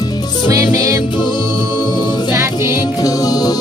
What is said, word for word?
Swimming pools acting cool.